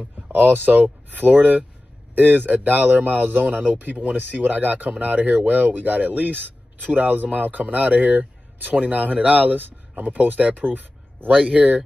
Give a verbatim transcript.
Also, Florida is a dollar a mile zone. I know people want to see what I got coming out of here. Well, we got at least two dollars a mile coming out of here, twenty-nine hundred dollars. I'm going to post that proof right here